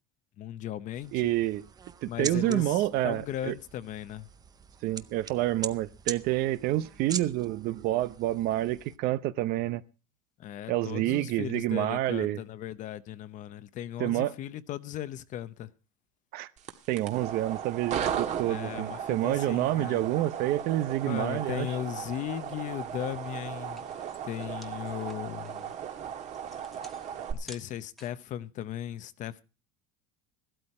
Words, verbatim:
mundialmente, E t- tem mas os eles irmãos, estão é, grandes também, né? sim, eu ia falar irmão, mas tem, tem, tem os filhos do, do Bob, Bob Marley que canta também, né? É, É o todos os Zig, filhos Zig dele cantam, Marley. na verdade, né, mano? Ele tem Tem, onze mo- filhos e todos eles cantam. tem onze anos, sabia de to- todos, É assim. uma Você fita manja o assim. nome de algum? Esse aí é aquele Zig Mano, Marley, tem acho. o Zig, o Damien, tem o. Não sei se é Stefan também, Steph.